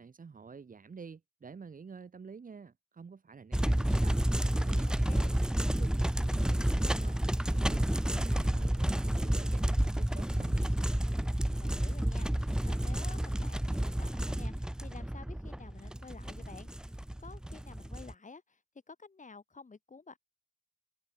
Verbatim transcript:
mạng xã hội giảm đi để mà nghỉ ngơi tâm lý nha, không có phải là né Nè, thì làm sao biết khi nào mình nên quay lại vậy bạn? Có khi nào mình quay lại á, thì có cách nào không bị cuốn vào